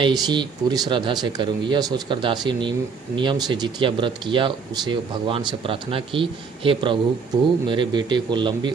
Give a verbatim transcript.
इसी पूरी श्रद्धा से करूँगी। यह सोचकर दासी नियम नियम से जितिया व्रत किया। उसे भगवान से प्रार्थना की, हे प्रभु मेरे बेटे को लंबी